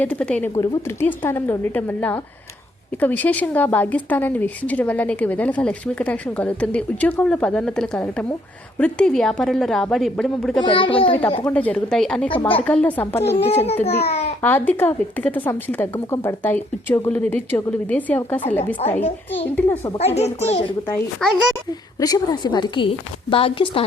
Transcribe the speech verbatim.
అధిపతి అయిన గురువు తృతీయ స్థానంలో ఉండటం వల్ల ఇక విశేషంగా భాగ్యస్థానాన్ని వీక్షించడం వల్ల అనేక విధాలుగా లక్ష్మీ కటాక్షం కలుగుతుంది. ఉద్యోగంలో పదోన్నతులు కలగటము, వృత్తి వ్యాపారంలో రాబడి ఇబ్బడిముబ్బడిగా పెరగడం వంటివి తప్పకుండా జరుగుతాయి. అనేక మార్గాల్లో సంపన్న వృద్ధి చెందుతుంది. ఆర్థిక వ్యక్తిగత సమస్యలు తగ్గుముఖం పడతాయి. ఉద్యోగులు నిరుద్యోగులు విదేశీ అవకాశాలు లభిస్తాయి. ఇంటిలో శుభకార్యాలు కూడా జరుగుతాయి. వృషభ రాశి వారికి భాగ్యస్థానం